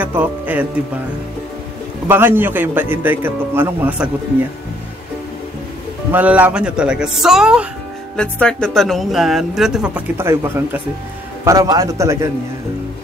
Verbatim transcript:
Katok, eh, di ba? Abangan niyo kay Inday Katok anong mga sagot niya. Malalaman niyo talaga. So, let's start the tanungan. Hindi natin papakita kayo bakang kasi para maano talaga niya.